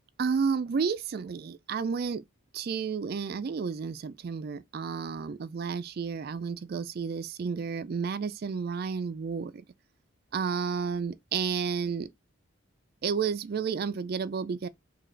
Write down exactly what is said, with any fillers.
Um, recently, I went to and I think it was in September, um, of last year, I went to go see this singer, Madison Ryan Ward. Um, and it was really unforgettable because